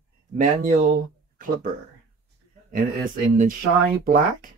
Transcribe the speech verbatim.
manual clipper, and it's in the shine black.